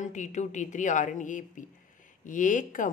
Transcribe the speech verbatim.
T two, T three, R N A P. A,